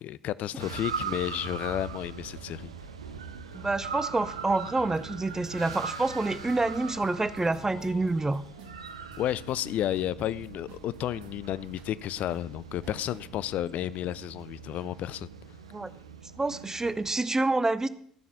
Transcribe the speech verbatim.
catastrophique, mais j'ai vraiment aimé cette série. Bah, je pense qu'en en vrai, on a tous détesté la fin. Je pense qu'on est unanime sur le fait que la fin était nulle, genre. Ouais, je pense qu'il n'y a, y a pas eu une, autant une unanimité que ça. Là. Donc euh, personne, je pense, a aimé la saison huit. Vraiment personne. Ouais. Je pense, je, si tu veux mon avis,